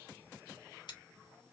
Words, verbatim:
(no speech)